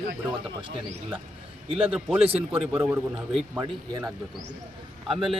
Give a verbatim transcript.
ಬಿಡುವಂಥ ಪ್ರಶ್ನೆನೇ ಇಲ್ಲ. ಇಲ್ಲಾಂದರೆ ಪೊಲೀಸ್ ಎನ್ಕ್ವೈರಿ ಬರೋವರೆಗೂ ನಾವು ವೆಯ್ಟ್ ಮಾಡಿ ಏನಾಗಬೇಕು ಅಂತ. ಆಮೇಲೆ